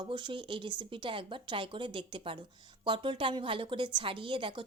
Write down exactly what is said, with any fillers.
অবশ্যই এই রেসিপিটা একবার ট্রাই করে দেখতে পারো। পটলটা আমি ভালো করে ছাড়িয়ে দেখো